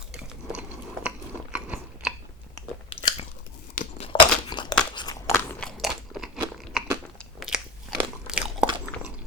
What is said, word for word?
(no speech)